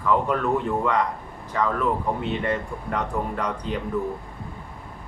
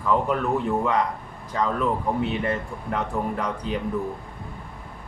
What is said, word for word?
เขาก็รู้อยู่ว่าชาวโลกเขามีดาวธงดาวเทียมดู